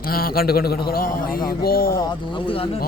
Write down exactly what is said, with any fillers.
ആ കണ്ടു കണ്ടു കണ്ടു